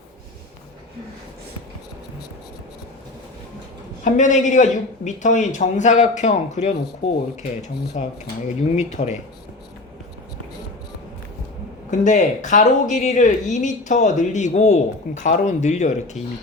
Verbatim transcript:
한 면의 길이가 육 미터인 정사각형 그려놓고 이렇게 정사각형 이거 육 미터래. 근데 가로 길이를 이 미터 늘리고 그럼 가로는 늘려 이렇게 이 미터.